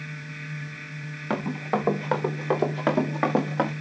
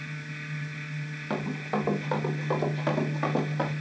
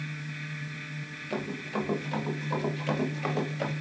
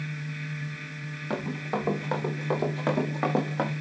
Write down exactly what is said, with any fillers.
(no speech)